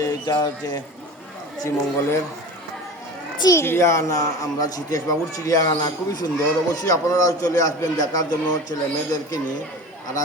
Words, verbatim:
এটা হচ্ছে শ্রীমঙ্গলের চিড়িয়াখানা, আমরা জিতেশ বাবুর চিড়িয়াখানা, খুবই সুন্দর। অবশ্যই আপনারাও চলে আসবেন দেখার জন্য ছেলে মেয়েদেরকে নিয়ে।